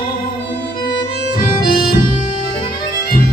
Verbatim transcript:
(no speech)